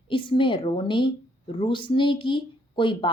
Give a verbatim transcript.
इसमें रोने रूसने की कोई बात